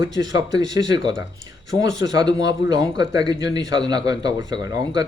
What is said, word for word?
হচ্ছে সব থেকে শেষের কথা। সমস্ত সাধু মহাপুরুষ অহংকার ত্যাগের জন্যই সাধনা করেন, তপস্যা করেন। অহংকার